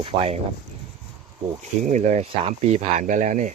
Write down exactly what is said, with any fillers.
ไฟครับปลูกทิ้งไปเลยสามปีผ่านไปแล้วนี่